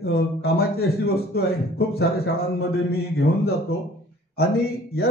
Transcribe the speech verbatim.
कामाची अशी वस्तू आहे, खूप साऱ्या शाळांमध्ये मी घेऊन जातो आणि या